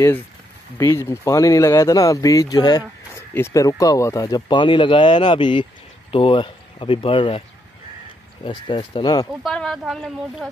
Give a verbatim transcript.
ये बीज पानी नहीं लगाया था ना, बीज जो है इस पे रुका हुआ था। जब पानी लगाया है ना अभी तो अभी बढ़ रहा है ऐसा ऐसा ना ऊपर वाला हमने